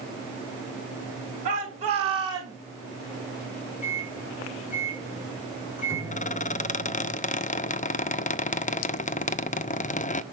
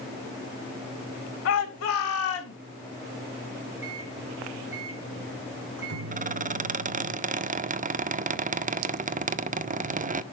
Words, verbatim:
(no speech)